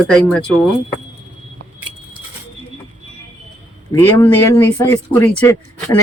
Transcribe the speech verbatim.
ટાઈમમાં છો. એમ ની એલ ની સાઈઝ પૂરી છે અને